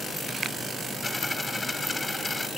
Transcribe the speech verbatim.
(no speech)